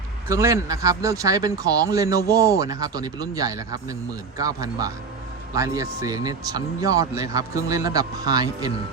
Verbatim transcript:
เครื่องเล่นนะครับเลือกใช้เป็นของ Lenovo นะครับตัวนี้เป็นรุ่นใหญ่แล้วครับ หนึ่งหมื่นเก้าพัน บาทรายละเอียดเสียงเนี่ยชั้นยอดเลยครับเครื่องเล่นระดับ High End